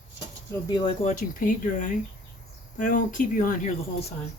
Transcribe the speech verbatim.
It'll be like watching paint dry, but I won't keep you on here the whole time.